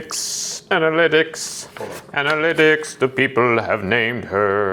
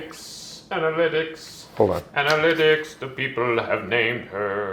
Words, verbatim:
Analytics. Hold on. Analytics, the people have named her.